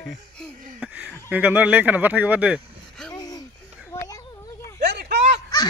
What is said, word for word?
Kan nó lên khăn bắt hay cái bắt đi.